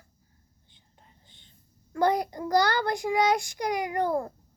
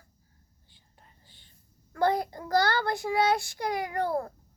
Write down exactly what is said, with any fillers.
Ga başına aşkına